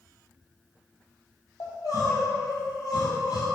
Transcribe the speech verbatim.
(no speech)